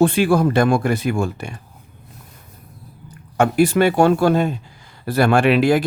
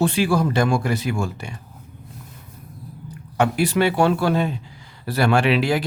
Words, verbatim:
उसी को हम डेमोक्रेसी बोलते हैं। अब इसमें कौन कौन है, जैसे हमारे इंडिया के